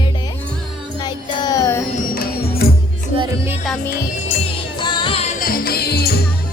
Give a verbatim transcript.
नाहीतर गरमीत आम्ही